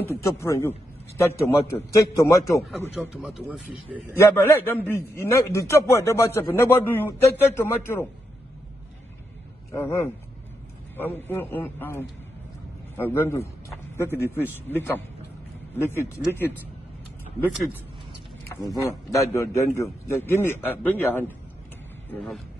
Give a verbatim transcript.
To chop from you. Start tomato. Take tomato. I will chop tomato when fish there. Yeah, but let them be. You know, the chop one never chop. Never do you. Take take tomato. Uh huh. Um, um, um. I'm going to take the fish. Lick up. Lick it. Lick it. Lick it. Mm-hmm. That don't don't do. Just give me. Uh, bring your hand. Mm-hmm.